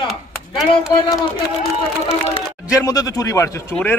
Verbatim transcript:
রাজ্যের মধ্যে তো চুরি বাড়ছে, চোরের